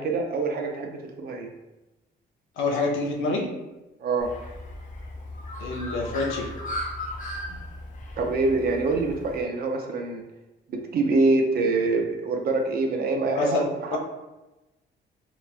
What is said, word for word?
كده اول حاجه تحب تطلبها ايه؟ اول حاجه بتيجي في دماغي اه. الفرايد تشيكن. طب ايه يعني؟ قول لي بتفق يعني اللي هو مثلا بتجيب ايه ت- اوردرك ايه من اي اي مثلا مطعم؟